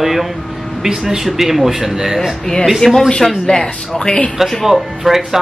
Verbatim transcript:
Yung business should be emotionless. Yes, business emotionless, okay? Kasi po, for example,